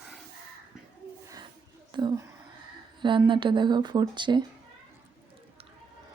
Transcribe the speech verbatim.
তো রান্নাটা দেখো ফুটছে।